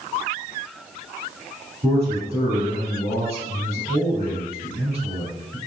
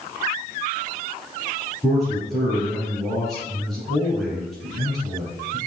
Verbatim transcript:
Towards the third, having lost in his old age the intellect,